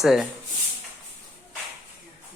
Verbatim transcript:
আছে